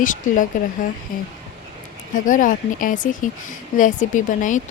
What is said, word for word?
स्वादिष्ट लग रहा है। अगर आपने ऐसी ही रेसिपी बनाई